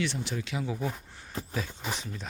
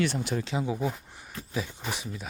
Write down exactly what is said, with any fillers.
삼 차 이렇게 한 거고, 네, 그렇습니다.